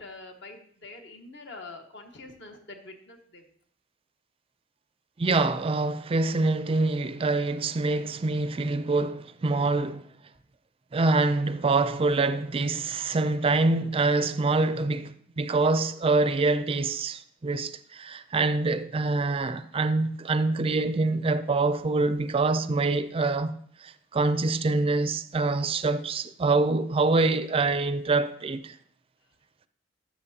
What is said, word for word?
uh, by their inner uh, consciousness that witness them. Yeah, uh, fascinating. Uh, it makes me feel both small and powerful at the same time. Uh, small bec- because uh, reality is vast, and uh, and uncreating uh, powerful because my uh, consciousness uh, shapes how how I, I interpret it.